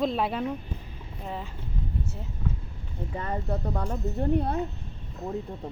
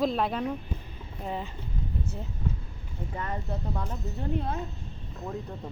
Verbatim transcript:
ফুল লাগানো এই যে গাছ যত ভালো দুজনই হয় করি তত